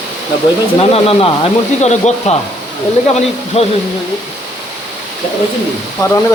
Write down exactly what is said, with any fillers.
না না না না আমি বলছি যে অনেক গথা এর লেগে মানে